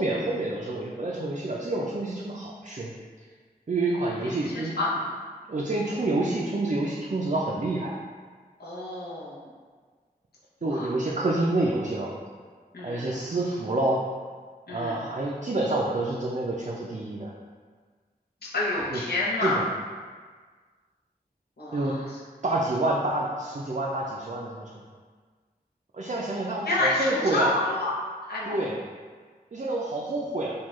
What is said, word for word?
面后面的时候我就不带充游戏了，这种充游戏充的好凶。又有一款游戏充，是什么？我之前充游戏充值游戏充值到很厉害。哦。就有一些氪金类游戏了，还有一些私服咯，啊，还基本上我都是争那个全服第一的。哎呦天呐！就大几万、大十几万、大几十万的那种。我现在想想看，好后悔啊！对，就现在我好后悔啊。